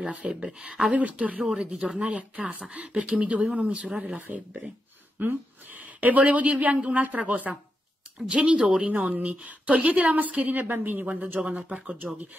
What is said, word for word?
la febbre, avevo il terrore di tornare a casa perché mi dovevano misurare la febbre. Mm? E volevo dirvi anche un'altra cosa. Genitori, nonni, togliete la mascherina ai bambini quando giocano al parco giochi,